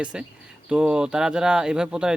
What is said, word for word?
গেছে। তো তারা যারা এভাবে প্রতারিত